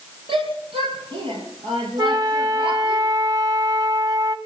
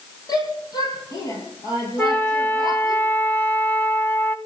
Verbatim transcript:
Here, I'd like to rock